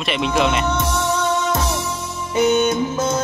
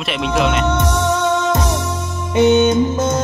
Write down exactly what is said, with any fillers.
chạy bình thường này.